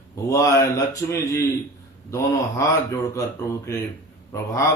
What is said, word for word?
हुआ है लक्ष्मी जी दोनों हाथ जोड़कर प्रभु के प्रभाव